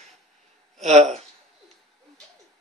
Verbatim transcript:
Uh,